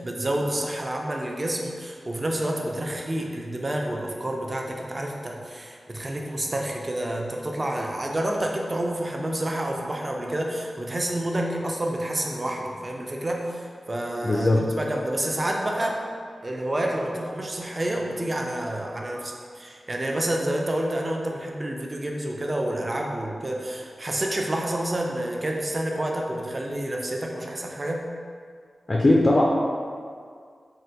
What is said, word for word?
بتزود الصحه العامه للجسم، وفي نفس الوقت بترخي الدماغ والافكار بتاعتك. انت عارف انت بتخليك مسترخي كده. انت بتطلع جربت اكيد تعوم في حمام سباحه او في بحر قبل كده، وبتحس ان مودك اصلا بيتحسن لوحده. فاهم الفكره؟ فدي بالظبط. بتبقى جامده. بس ساعات بقى الهوايات لما بتبقى مش صحيه وبتيجي على على نفسك. يعني مثلا زي ما انت قلت انا وانت بنحب الفيديو جيمز وكده والالعاب وكده، حسيتش في لحظه مثلا كانت بتستهلك وقتك وبتخلي نفسيتك مش احسن حاجه؟ اكيد طبعا.